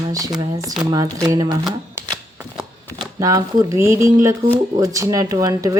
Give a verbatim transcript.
శివాయ శ్రీమాత్రే నమః. నాకు రీడింగ్లకు వచ్చినటువంటివి